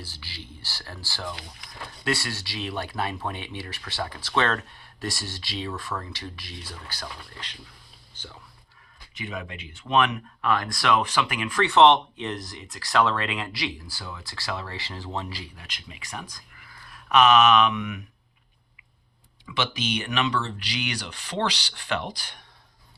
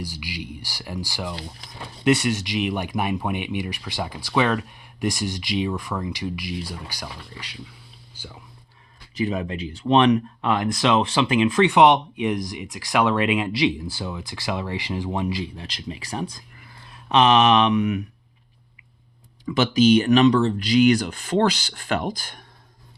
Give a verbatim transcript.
is G's. And so this is G like nine point eight meters per second squared. This is G referring to G's of acceleration. So G divided by G is one. Uh, and so something in free fall is it's accelerating at G. And so its acceleration is one G. That should make sense. Um, but the number of G's of force felt